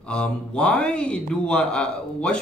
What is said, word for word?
Um, why do I? Uh, why